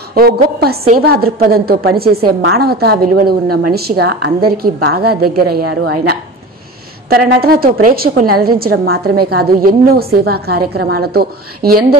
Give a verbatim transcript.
ఓ గొప్ప సేవా దృక్పథంతో పనిచేసే మానవతా విలువలు ఉన్న మనిషిగా అందరికీ బాగా దగ్గరయ్యారు ఆయన. తన నటనతో ప్రేక్షకుల్ని అలరించడం మాత్రమే కాదు, ఎన్నో సేవా కార్యక్రమాలతో ఎందరో